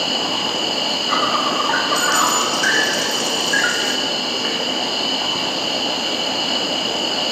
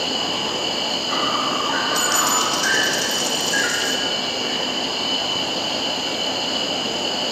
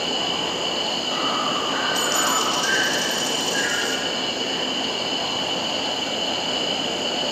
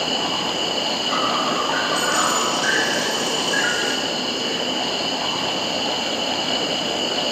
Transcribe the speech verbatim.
(no speech)